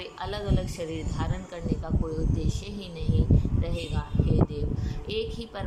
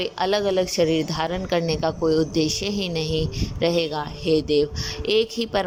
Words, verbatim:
अलग अलग शरीर धारण करने का कोई उद्देश्य ही नहीं रहेगा। हे देव, एक ही पर